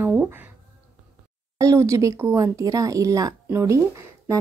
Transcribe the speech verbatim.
ನಾವು ಹಲ್ಲು ಉಜ್ಜಬೇಕು ಅಂತೀರಾ? ಇಲ್ಲ ನೋಡಿ, ನಾನು